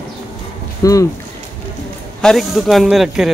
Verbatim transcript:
हम्म हर एक दुकान में रखे रहते